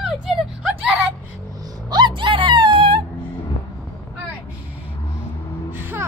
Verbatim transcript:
I did it! I did it! I did it!